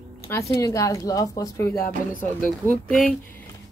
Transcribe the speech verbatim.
I send you guys love, prosperity, happiness, or the good thing.